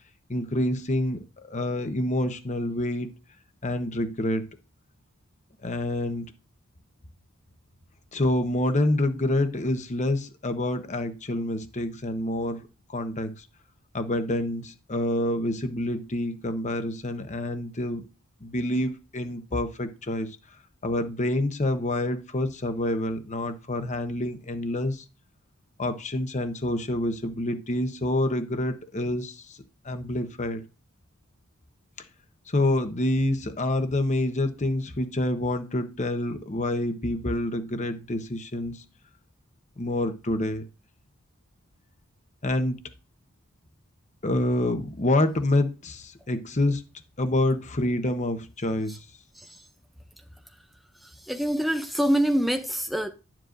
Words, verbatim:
increasing uh, emotional weight and regret. And so, modern regret is less about actual mistakes and more context, abundance, uh, visibility, comparison, and the belief in perfect choice. Our brains are wired for survival, not for handling endless options and social visibility. So, regret is amplified. So these are the major things which I want to tell why people regret decisions more today. And uh, what myths exist about freedom of choice? I think there are so many myths uh,